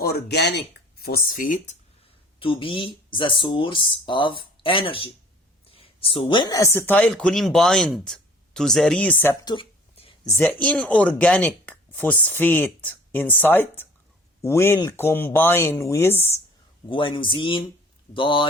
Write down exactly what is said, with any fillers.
organic phosphate to be the source of energy. So when acetylcholine bind to the receptor, the inorganic phosphate inside will combine with guanosine